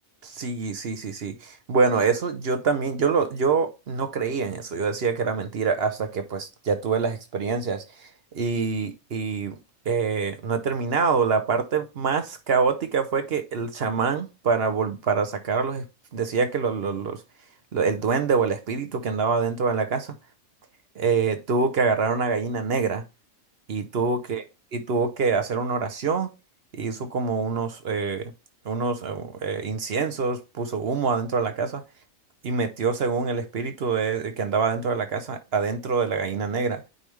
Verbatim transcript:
Sí, sí, sí, sí. Bueno, eso yo también, yo lo, yo no creía en eso. Yo decía que era mentira hasta que pues ya tuve las experiencias y, y eh, no he terminado. La parte más caótica fue que el chamán para, vol- para sacar a los, decía que los, los, los- lo- el duende o el espíritu que andaba dentro de la casa eh, tuvo que agarrar una gallina negra y tuvo que, y tuvo que hacer una oración, hizo como unos, eh, unos eh, inciensos, puso humo adentro de la casa y metió según el espíritu de, de que andaba dentro de la casa, adentro de la gallina negra.